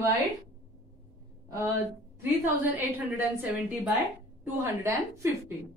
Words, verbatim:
divide uh, three thousand eight hundred seventy by two hundred fifty.